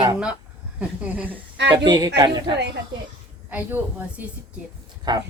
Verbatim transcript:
เนาะอายุอายุเท่าไหร่คะเจ๊อายุว่าสี่สิบเจ็ดครับ